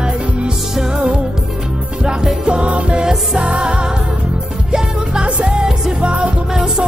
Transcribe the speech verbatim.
paixão pra recomeçar. Quero trazer de volta o meu sonho.